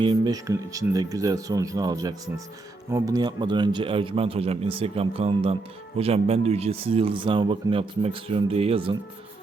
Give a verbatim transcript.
yirmi beş gün içinde güzel sonucunu alacaksınız. Ama bunu yapmadan önce Ercüment Hocam Instagram kanalından hocam ben de ücretsiz yıldızlama bakımı yaptırmak istiyorum diye yazın.